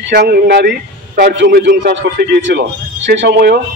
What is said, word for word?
Xiang নারী তার জমি জুম চাষ করতে গিয়েছিল। সে সময়ও